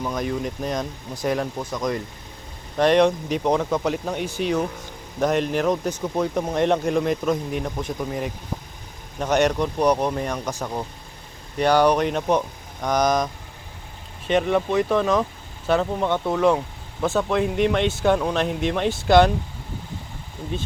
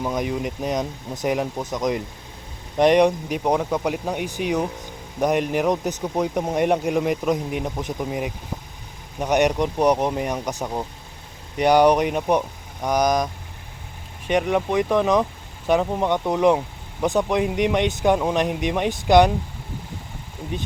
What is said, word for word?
mga unit na yan, maselan po sa coil. Kaya yun, hindi po ako nagpapalit ng E C U dahil ni-road test ko po ito mga ilang kilometro, hindi na po siya tumirik. Naka-aircon po ako, may angkas ako. Kaya okay na po. Ah, share lang po ito, no? Sana po makatulong. Basta po hindi ma-scan, una hindi ma-scan, hindi